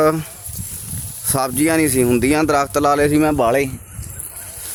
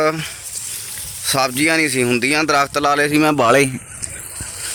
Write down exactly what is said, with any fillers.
ਸਬਜ਼ੀਆਂ ਨਹੀਂ ਸੀ ਹੁੰਦੀਆਂ, ਦਰਖਤ ਲਾ ਲਏ ਸੀ ਮੈਂ ਬਾਲੇ।